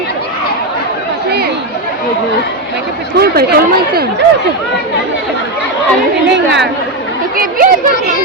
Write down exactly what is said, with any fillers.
কোথায় কলমাইছে?